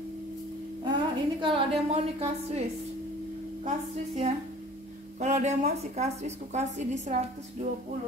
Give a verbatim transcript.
Uh, ini kalau ada yang mau nih K-Swiss, K-Swiss ya. Kalau ada yang mau si K-Swiss ku kasih di seratus dua puluh.